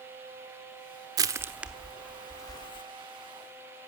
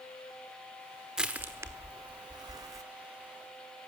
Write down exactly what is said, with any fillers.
(no speech)